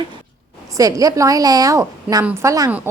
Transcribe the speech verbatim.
เสร็จเรียบร้อยแล้วนำฝรั่ง